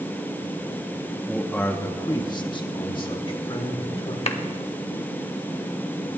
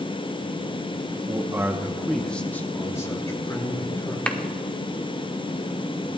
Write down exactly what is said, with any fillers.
Or are the priests on such friendly terms?